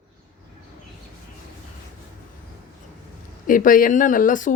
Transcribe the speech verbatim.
இப்போ எண்ணெய் நல்லா சூ